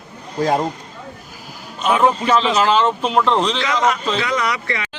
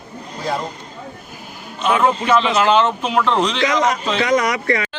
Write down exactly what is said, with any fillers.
कोई आरोप आरोप क्या लगाना, आरोप तो मर्डर हुई, आरोप तो है।